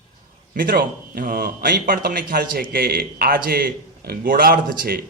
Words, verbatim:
મિત્રો અહીં પણ તમને ખ્યાલ છે કે આ જે ગોળાર્ધ છે